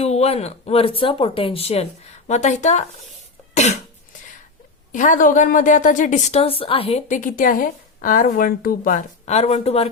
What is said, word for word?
Q one वरचं potential. मग आता इथं ह्या दोघांमध्ये आता जे डिस्टन्स आहे ते किती आहे, आर वन टू बार. आर वन टू बार